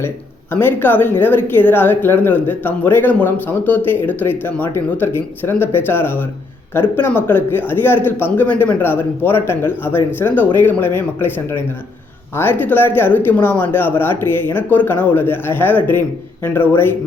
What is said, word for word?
அமெரிக்காவில் நிறவெறிக்கு எதிராக கிளர்ந்தெழுந்து தம் உரைகள் மூலம் சமத்துவத்தை எடுத்துரைத்த மார்ட்டின் லூத்தர் கிங் சிறந்த பேச்சாளர் ஆவார். கருப்பின மக்களுக்கு அதிகாரத்தில் பங்கு வேண்டும் என்ற அவரின் போராட்டங்கள் அவரின் சிறந்த உரைகள் மூலமே மக்களை சென்றடைந்தன. ஆயிரத்தி தொள்ளாயிரத்தி அறுபத்தி மூணாம் ஆண்டு அவர் ஆற்றிய எனக்கொரு கனவு உள்ளது, ஐ ஹேவ் எ ட்ரீம் என்ற உரை